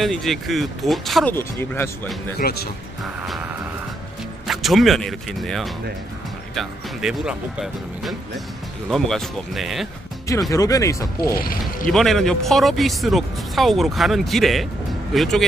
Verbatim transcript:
이제 그 도, 차로도 진입을 할 수가 있는. 그렇죠. 아, 딱 전면에 이렇게 있네요. 네. 아, 일단 한번 내부를 한번 볼까요, 그러면은? 네. 이거 넘어갈 수가 없네. 실은 대로변에 있었고, 이번에는 요 펄어비스로 사옥으로 가는 길에 이쪽에